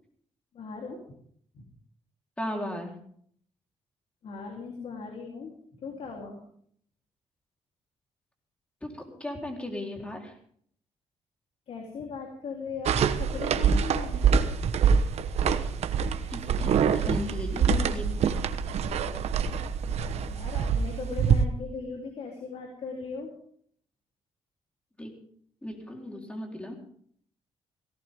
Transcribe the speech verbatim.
बाहर हूँ। कहाँ बाहर? बाहर मीन्स बाहर ही हूँ। क्यों, क्या हुआ? तू क- क्या पहन के गई है बाहर? कैसी बात कर रहे हो यार, कपड़े पहने हैं मैंने। क्या पहन के गई है मैंने ये पूछा। यार अपने कपड़े पहन के गई होगी, कैसी बात कर रही हो? देख, मेरे को ना गुस्सा मत दिला।